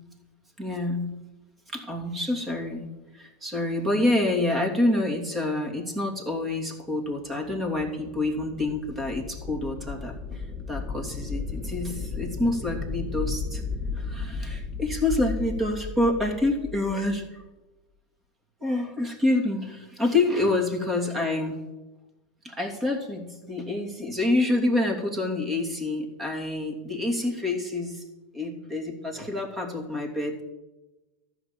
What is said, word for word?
Yeah. Oh, so sorry. Sorry. But yeah, yeah, yeah. I do know it's uh it's not always cold water. I don't know why people even think that it's cold water that that causes it. It is it's most likely dust. It's most likely dust, but I think it was excuse me. I think it was because I I slept with the A C. So usually when I put on the A C, I the A C faces it, there's a particular part of my bed